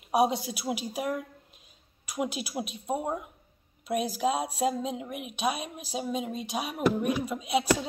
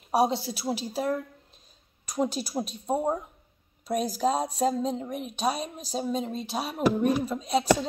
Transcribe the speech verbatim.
August the twenty-third, twenty twenty-four. Praise God. Seven minute reading time. Seven minute read time. We're reading from Exodus.